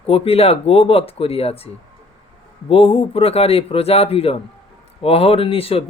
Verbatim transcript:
কপিলা গোবধ করিয়াছে। বহু প্রকারে প্রজাপীড়ন, অহর্নিশ